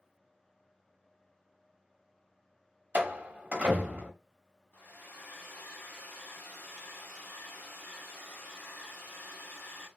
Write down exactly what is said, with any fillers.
(no speech)